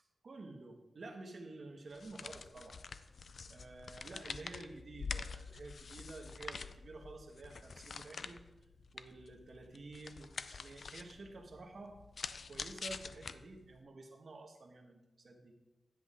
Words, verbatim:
كله لا مش ال... مش القديمه خالص طبعا. آه لا اللي هي الجديده اللي هي الجديده اللي هي الكبيره خالص اللي هي خمسين راكب وال ثلاثين. يعني هي الشركه بصراحه كويسه في الحته دي، هم بيصنعوا اصلا يعني البوكسات دي.